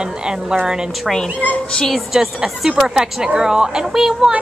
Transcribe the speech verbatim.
and, and learn and train. She's just a super affectionate girl, and we want